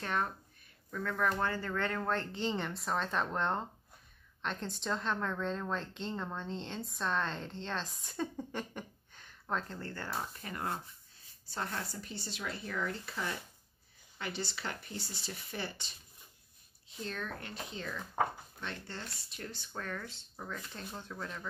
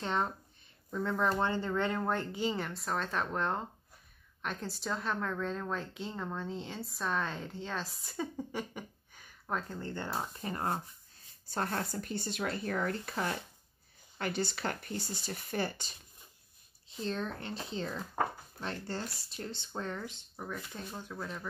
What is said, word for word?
out. Remember, I wanted the red and white gingham, so I thought, well, I can still have my red and white gingham on the inside. Yes. Oh, I can leave that pin off. So I have some pieces right here already cut. I just cut pieces to fit here and here, like this, two squares or rectangles or whatever.